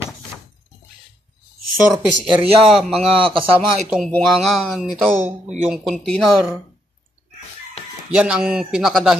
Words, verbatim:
surface area mga kasama, itong bungangan nito, yung container. Yan ang pinakadahilan